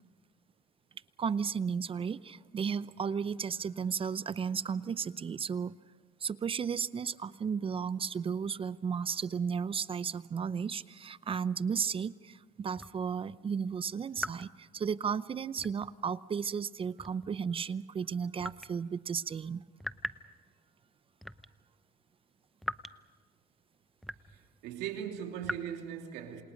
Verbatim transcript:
condescending, sorry, they have already tested themselves against complexity. So, superciliousness often belongs to those who have mastered a narrow slice of knowledge and mistake that for universal insight. So, their confidence, you know, outpaces their comprehension, creating a gap filled with disdain. Receiving super seriousness can be